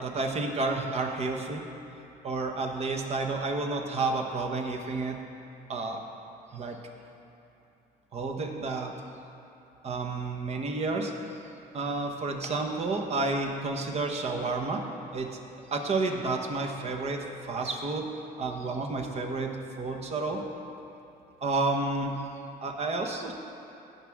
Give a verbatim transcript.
that I think are, are healthy, or at least I don't, I will not have a problem eating it. Uh, like all the, that um, many years. Uh, for example, I consider shawarma. It's actually that's my favorite fast food and one of my favorite foods at all. Um, I I also